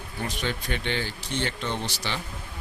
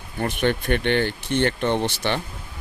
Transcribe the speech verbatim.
Motorcycle ফেটে কি একটা অবস্থা।